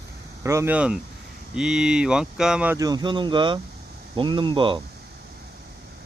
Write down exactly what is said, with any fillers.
그러면 이 왕까마중 효능과 먹는 법,